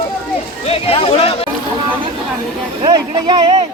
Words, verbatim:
इकडे या.